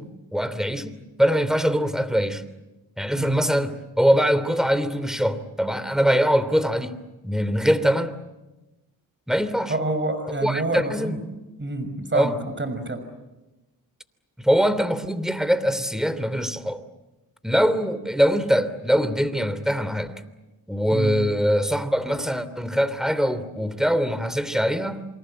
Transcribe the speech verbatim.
واكل عيشه، فانا ما ينفعش اضره في اكل عيشه. يعني افرض مثلا هو باع القطعه دي طول الشهر، طب انا بايعه القطعه دي من غير ثمن؟ ما ينفعش. هو هو هو يعني انت هو لازم. مم، فاهمك، اه وكمل كمل. فهو انت المفروض دي حاجات اساسيات ما بين الصحاب. لو لو انت لو الدنيا مرتاحه معاك، مم. وصاحبك مثلا خد حاجه وبتاع وما حاسبش عليها،